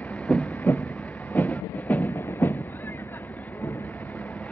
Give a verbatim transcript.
(no speech)